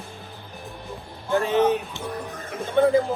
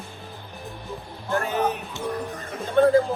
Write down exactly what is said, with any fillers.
Dari teman ada yang mau